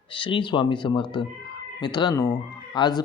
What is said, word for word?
श्री स्वामी समर्थ. मित्रांनो, आज